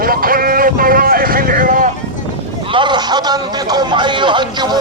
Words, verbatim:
وكل طوائف العراق مرحبا بكم أيها الجمهور.